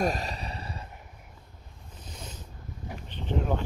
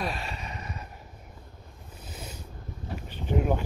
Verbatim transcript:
Just do it like